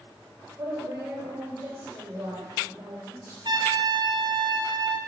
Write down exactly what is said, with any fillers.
What a rare, majestic life you have.